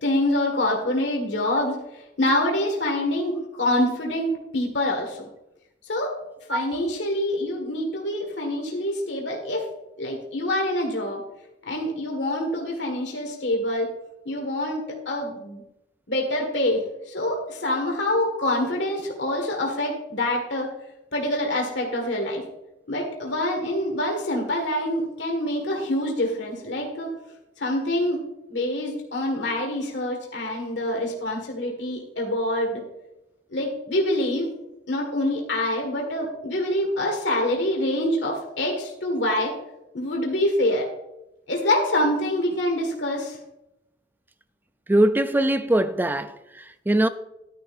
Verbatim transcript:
things or corporate jobs nowadays finding confident people also. So financially you need to be financially stable. If like you are in a job and you want to be financially stable, you want a better pay, so somehow confidence also affect that uh, particular aspect of your life. But one in one simple line can make a huge difference, like uh, something based on my research and the responsibility evolved. Like we believe, not only I but uh, we believe a salary range of X to Y would be fair. Is that something we can discuss? Beautifully put that. You know.